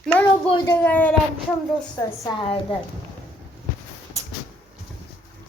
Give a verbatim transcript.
Merhaba oyda gelen tüm dostlar sahibi.